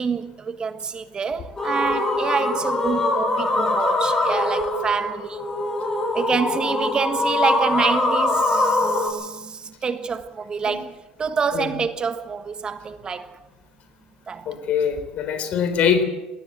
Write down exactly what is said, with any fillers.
in we can see there. And yeah, it's a good movie to watch, yeah, like a family. We can see we can see like a nineties touch of movie, like two thousand Hmm. touch of movie, something like that. Okay, the next one is Jai.